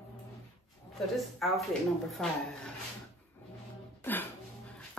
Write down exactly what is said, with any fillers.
So this is outfit number five.